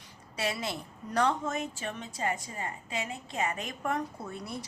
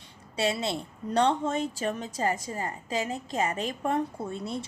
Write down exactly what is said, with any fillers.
તેને ન હોય જમચાચના, તેને ક્યારેય પણ કોઈની